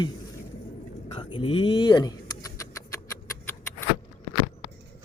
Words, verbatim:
คักอีหลีอันนี้